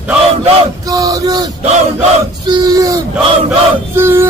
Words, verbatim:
Down, down. Congress. Down, down. C M. Down, down. C M.